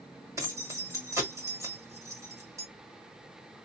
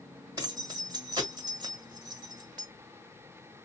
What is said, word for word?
(no speech)